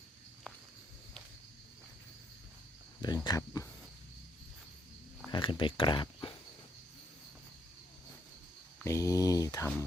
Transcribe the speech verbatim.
เดินครับพาขึ้นไปกราบนี่ท